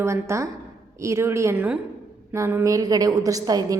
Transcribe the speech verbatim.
ಇರುವಂಥ ಈರುಳ್ಳಿಯನ್ನು ನಾನು ಮೇಲ್ಗಡೆ ಉದುರಿಸ್ತಾ ಇದ್ದೀನಿ.